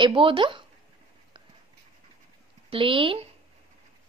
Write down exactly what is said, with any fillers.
above the plane